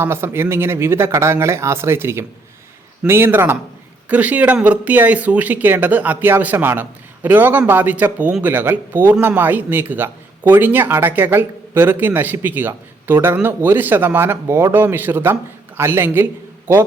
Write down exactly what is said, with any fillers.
താമസം എന്നിങ്ങനെ വിവിധ ഘടകങ്ങളെ ആശ്രയിച്ചിരിക്കും. നിയന്ത്രണം. കൃഷിയിടം വൃത്തിയായി സൂക്ഷിക്കേണ്ടത് അത്യാവശ്യമാണ്. രോഗം ബാധിച്ച പൂങ്കുലകൾ പൂർണ്ണമായി നീക്കുക. കൊഴിഞ്ഞ അടയ്ക്കകൾ പെറുക്കി നശിപ്പിക്കുക. തുടർന്ന് ഒരു ശതമാനം ബോഡോ മിശ്രിതം അല്ലെങ്കിൽ